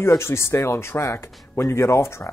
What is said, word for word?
You actually stay on track when you get off track.